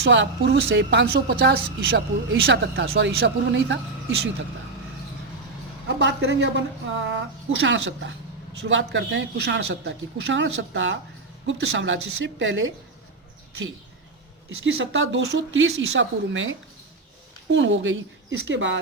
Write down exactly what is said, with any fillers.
पूर्व से पाँच सौ पचास ईसा पूर्व ईसा तक था, सॉरी ईसा पूर्व नहीं था, ईस्वी तक था। अब बात करेंगे अपन कुषाण सत्ता। शुरुआत करते हैं कुषाण सत्ता की। कुषाण सत्ता गुप्त साम्राज्य से पहले थी। इसकी सत्ता दो सौ तीस ईसा पूर्व में पूर्ण हो गई। इसके बाद